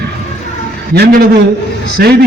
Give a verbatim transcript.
எங்களது செய்தி